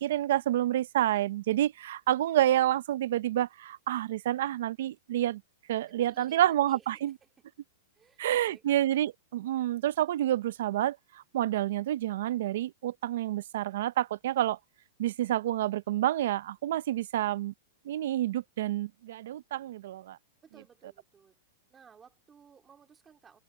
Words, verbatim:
pikirin Kak sebelum resign. Jadi aku nggak yang langsung tiba-tiba, "Ah resign ah nanti lihat ke lihat nantilah mau ngapain." Iya jadi mhm, terus aku juga berusaha banget modalnya tuh jangan dari utang yang besar, karena takutnya kalau bisnis aku nggak berkembang ya aku masih bisa ini hidup dan nggak ada utang gitu loh Kak, Betul gitu. betul betul. Nah, waktu memutuskan Kak